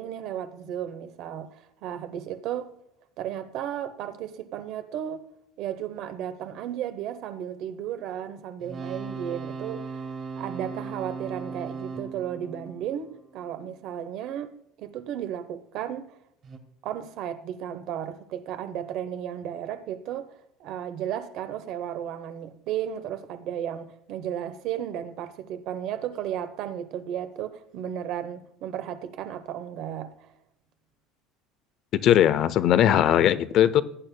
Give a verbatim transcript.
nih lewat Zoom misal. Nah, habis itu ternyata partisipannya tuh ya cuma datang aja, dia sambil tiduran, sambil main game. Itu ada kekhawatiran kayak gitu tuh loh, dibanding kalau misalnya itu tuh dilakukan on-site di kantor. Ketika ada training yang direct gitu, uh, jelas kan, oh sewa ruangan meeting, terus ada yang ngejelasin dan partisipannya tuh kelihatan gitu, dia tuh beneran memperhatikan atau enggak. Jujur ya, sebenarnya hal-hal kayak gitu itu